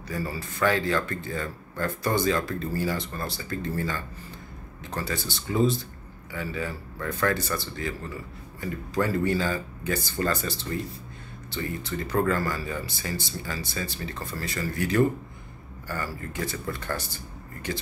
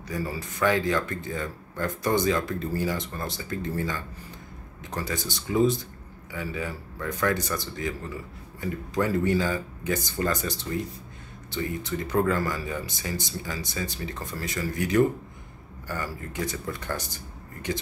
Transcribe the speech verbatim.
Then on Friday, I'll pick the, uh, by Thursday, I'll pick the winners. When I pick the winner, the contest is closed. And um, by Friday, Saturday, I'm going to, when the, when the winner gets full access to it, to it, to the program, and um, sends me and sends me the confirmation video, um, you get a broadcast. You get